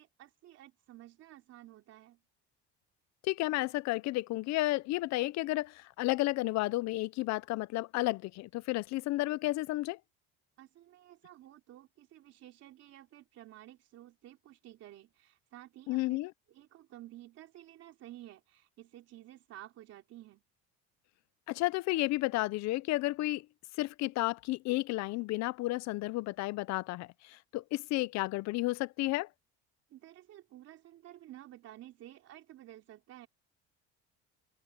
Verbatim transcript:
असली अर्थ समझना आसान होता है। ठीक है, मैं ऐसा करके देखूँगी। अ, ये बताइए कि अगर अलग-अलग अनुवादों में एक ही बात का मतलब अलग दिखे, तो फिर असली संदर्भ कैसे समझें? असल में ऐसा हो तो किसी विशेषज्ञ या फिर प्रामाणिक स्रोत से पुष्टि करें। साथ ही हुँ, अपने हुँ। नजरिए को गंभीरता से लेना सही है। इससे चीजें साफ हो जाती हैं। अच्छा, तो फिर ये भी बता दीजिए कि अगर कोई सिर्फ़ किताब की एक लाइन बिना पूरा संदर्भ बताए बताता है, तो इससे क्या गड़बड़ी हो सकती है? दरअसल पूरा संदर्भ न बताने से अर्थ बदल सकता है।